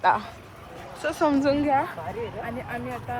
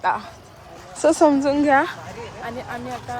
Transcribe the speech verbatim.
असं समजून घ्या. आणि आम्ही आता